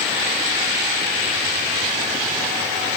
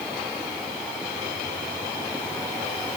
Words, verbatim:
(no speech)